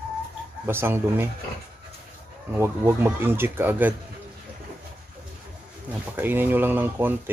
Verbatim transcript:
basang dumi. Wag, wag mag-inject ka agad. Napakainin nyo lang ng konti.